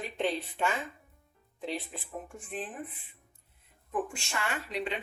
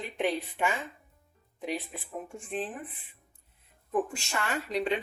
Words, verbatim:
de três, tá? Três, três pontozinhos. Vou puxar, lembrando